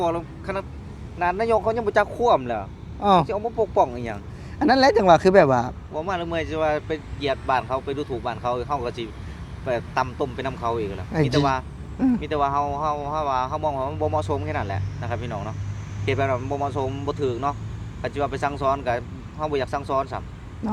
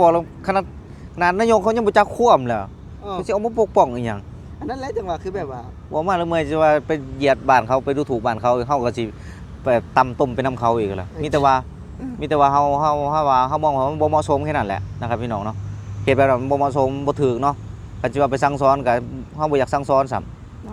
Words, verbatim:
ขนาดนานนายกเขายังบ่จักคว่ำเลยจะเอามาปกป้องอีกอย่างอันนั้นแหละจังหวะคือแบบว่าว่ามาแล้วเมื่อจะว่าไปเหยียดบ้านเขาไปดูถูกบ้านเขาเขาก็สิไปตำต้มไปน้ำเขาอีกแล้วมีแต่ว่ามีแต่ว่าเขาเขาเขาว่าเขามองว่ามันบ่เหมาะสมแค่นั้นแหละนะครับพี่น้องเนาะเหตุแบบบ่เหมาะสมบ่ถูกเนาะปัจจุบันไปสั่งซ้อนกับเขาบ่อยากสั่งซ้อนซ้ำ